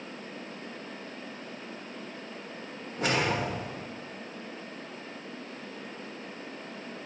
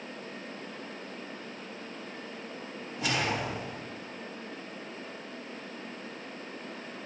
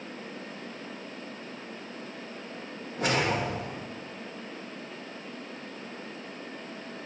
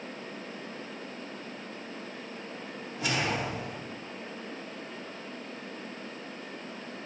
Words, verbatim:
(no speech)